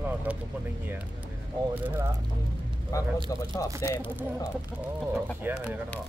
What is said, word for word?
เราเราเป็นคนในเหี้ยโอ้เลยละบางคนก็มาชอบแดงผมชอบโอ้เขี้ยอะไรก็ชอบ